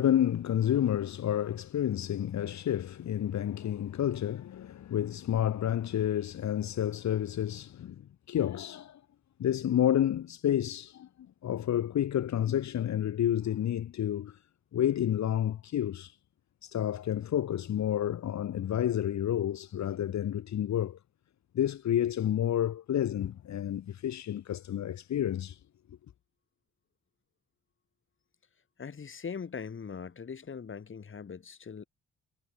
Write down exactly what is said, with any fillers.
Urban consumers are experiencing a shift in banking culture with smart branches and self-services kiosks. This modern space offer quicker transaction and reduce the need to wait in long queues. Staff can focus more on advisory roles rather than routine work. This creates a more pleasant and efficient customer experience. At the same time, uh, traditional banking habits still